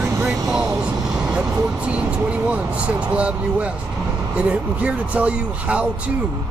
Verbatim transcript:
in Great Falls at fourteen twenty-one Central Avenue West. And I'm here to tell you how to